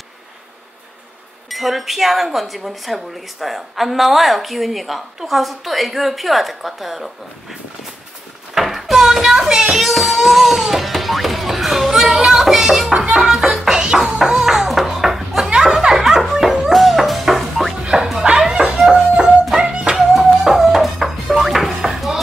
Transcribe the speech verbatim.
저를 피하는 건지 뭔지 잘 모르겠어요. 안 나와요, 기훈이가. 또 가서 또 애교를 피워야 될 것 같아요, 여러분. 어, 안녕하세요. 안녕하세요. 문 열어주세요. 문 열어달라고요. 빨리요. 빨리요.